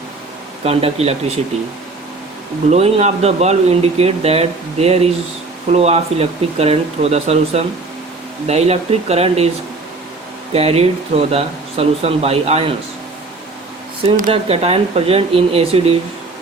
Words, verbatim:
conduct electricity. Glowing of the bulb indicate that there is flow of electric current through the solution. The electric current is carried through the solution by ions. Since the cation present in acid is